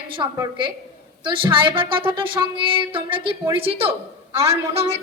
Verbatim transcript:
সম্পর্কে। তো সাইবার কথাটার সঙ্গে তোমরা কি পরিচিত? আমার মনে হয়